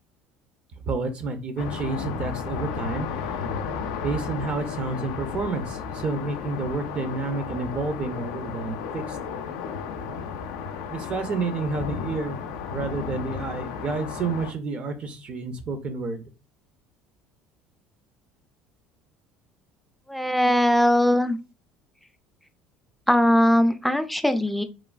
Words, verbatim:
Poets might even change the text over time based on how it sounds in performance, so making the work dynamic and evolving rather than fixed. It's fascinating how the ear, rather than the eye, guides so much of the artistry in spoken word. Well, um, actually,